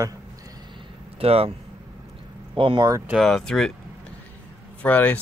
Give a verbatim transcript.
Uh, Walmart uh, through Friday.